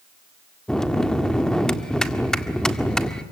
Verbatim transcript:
(no speech)